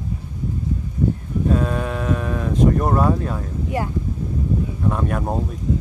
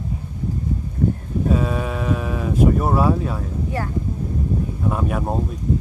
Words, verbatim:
Uh, so you're Riley, are you? Yeah. And I'm Jan Mulvey.